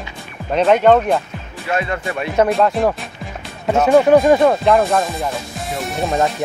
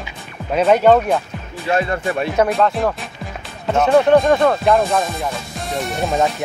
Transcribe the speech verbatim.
अरे भाई क्या हो गया? तू जा इधर से भाई। अच्छा मेरी बात सुनो। अच्छा सुनो सुनो सुनो सुनो जा रहा हूँ जा रहा हूँ जा रहा हूँ। मजाक किया।